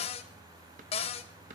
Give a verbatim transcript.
(no speech)